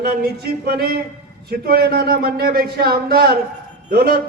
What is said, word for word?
निश्चितपणे शितोळे नाना म्हणण्यापेक्षा आमदार दौलत